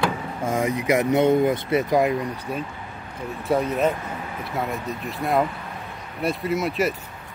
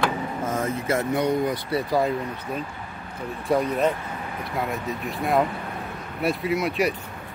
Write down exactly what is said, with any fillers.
Uh, you got no uh, spare tire in this thing, so I can tell you that. If not, I did just now. And that's pretty much it.